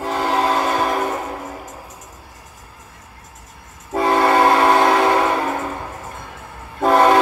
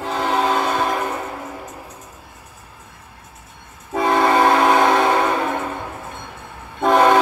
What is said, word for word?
(no speech)